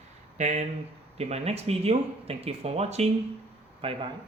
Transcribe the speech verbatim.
And till my next video, thank you for watching. Bye bye.